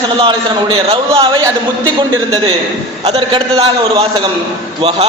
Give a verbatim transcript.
ஸல்லல்லாஹு அலைஹி வஸல்லம் உடைய ரவுதாவை அது முத்தி கொண்டிருந்தது. அதற்கு அடுத்ததாக ஒரு வாசகம், வஹா